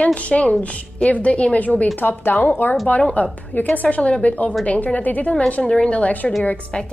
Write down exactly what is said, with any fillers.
You can change if the image will be top down or bottom up. You can search a little bit over the internet. They didn't mention during the lecture that you're expecting